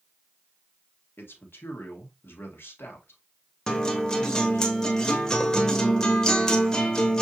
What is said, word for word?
Its material is rather stout.